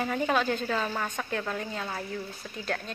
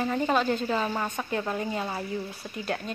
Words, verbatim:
Nanti kalau dia sudah masak ya paling ya layu, setidaknya